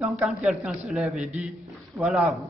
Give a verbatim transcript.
Donc quand quelqu'un se lève et dit, voilà,